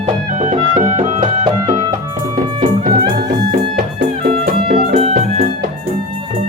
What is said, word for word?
(no speech)